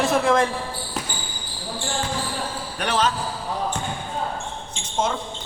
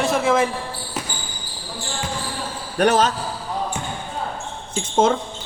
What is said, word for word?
Sir Kewel. Dalawa? six four?